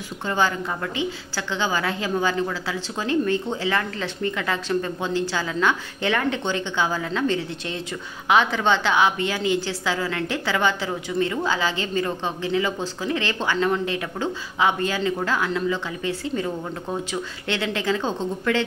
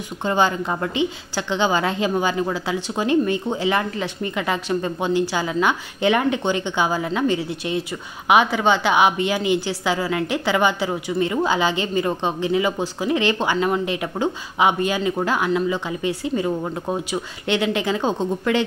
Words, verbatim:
శుక్రవారం కాబట్టి చక్కగా వరాహి అమ్మవారిని కూడా తలుచుకొని మీకు ఎలాంటి లక్ష్మీ కటాక్షం పెంపొందించాలన్నా ఎలాంటి కోరిక కావాలన్నా మీరు ఇది చేయొచ్చు. ఆ తర్వాత ఆ బియ్యాన్ని ఏం చేస్తారు అని అంటే తర్వాత రోజు మీరు అలాగే మీరు ఒక గిన్నెలో పోసుకొని రేపు అన్నం వండేటప్పుడు ఆ బియ్యాన్ని కూడా అన్నంలో కలిపేసి మీరు వండుకోవచ్చు. లేదంటే కనుక ఒక గుప్పెడే